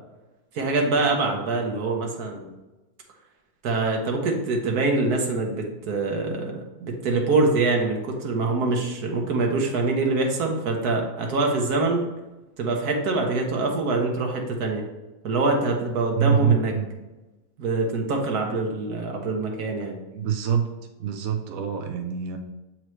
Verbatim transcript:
في حاجات بقى ابعد بقى، اللي هو مثلا انت انت ممكن ت- تبين للناس انك بت بتليبورت، يعني من كتر ما هم مش ممكن ما يبقوش فاهمين ايه اللي بيحصل، فانت هتوقف الزمن، تبقى في حتة بعد كده توقفه وبعدين تروح حتة تانية، اللي هو انت هتبقى قدامهم مم. انك بتنتقل عبر ال- عبر المكان يعني. بالظبط بالظبط اه يعني